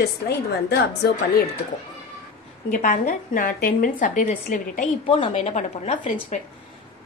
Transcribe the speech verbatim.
டெஸ்ட்ல இது வந்து அப்சர்வ் பண்ணி எடுத்துக்கும். இங்க பாருங்க நான் ten மினிட்ஸ் அப்படியே ரெஸ்ட்ல விட்டுட்டேன். இப்போ நம்ம என்ன பண்ண போறோம்னா French fry